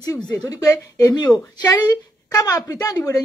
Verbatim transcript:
Tuesday torí pé èmi ò ṣe rí ká máa pretend wèrè